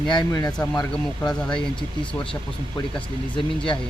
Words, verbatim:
न्याय मिळण्याचा मार्ग मोकळा झाला। यांची तीस वर्षापासून पडीक असलेली जमीन जी आहे